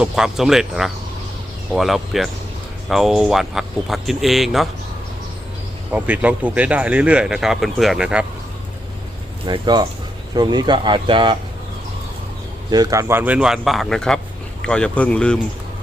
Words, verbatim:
ประสบความสำเร็จนะเพราะว่าเราเปลี่ยนเราหว่านผักปลูกผักกินเองเนาะลองผิดลองถูกได้ได้เรื่อยๆนะครับเพื่อนๆนะครับไหนก็ช่วงนี้ก็อาจจะเจอการวันเว้นวันบ้างนะครับก็อย่าเพิ่งลืม